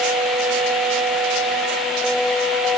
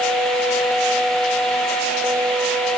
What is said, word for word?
(no speech)